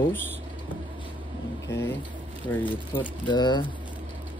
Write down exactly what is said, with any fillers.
Okay, where you put the